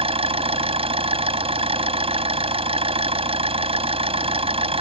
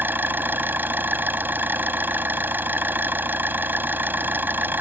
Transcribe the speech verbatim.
(no speech)